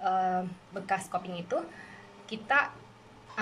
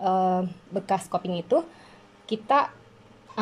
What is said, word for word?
uh, bekas coping itu kita